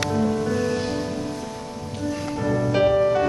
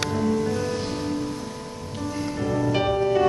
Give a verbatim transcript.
(no speech)